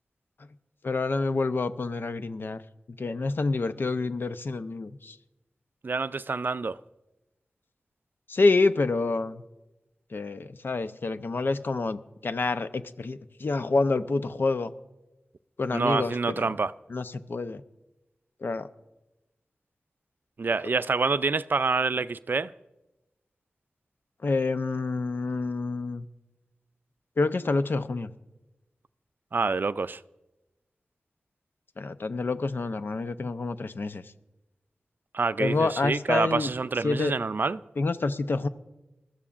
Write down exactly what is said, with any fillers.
Pero ahora me vuelvo a poner a grindear. Que no es tan divertido grindear sin amigos. Ya no te están dando. Sí, pero... Que, ¿sabes? Que lo que mola es como ganar experiencia jugando al puto juego. Con amigos. No haciendo trampa. No se puede. Claro. Ya, ¿y hasta cuándo tienes para ganar el X P? Eh, creo que hasta el ocho de junio. Ah, de locos. Pero tan de locos no, normalmente tengo como tres meses. Ah, ¿qué dices? Sí, cada pase son tres meses de normal. Tengo hasta el siete de junio.